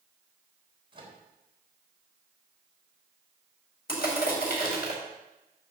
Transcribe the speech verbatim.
(no speech)